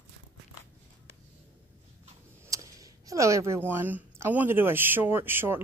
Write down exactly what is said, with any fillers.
Hello everyone. I wanted to do a short, short